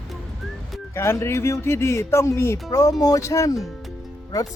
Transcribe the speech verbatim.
การรีวิวที่ดีต้องมีโปรโมชั่น